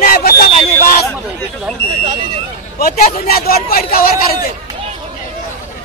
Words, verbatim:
नाही बसा खाली बस होत्या दुनिया दोन पॉईंट कव्हर करायचे.